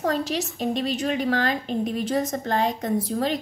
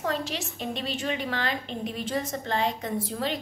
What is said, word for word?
point is individual demand, individual supply, consumer